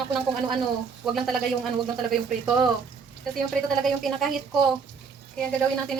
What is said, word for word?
ako ng kung ano-ano. Wag lang talaga yung ano, wag lang talaga yung prito. Kasi yung prito talaga yung pinakahit ko. Kaya gagawin natin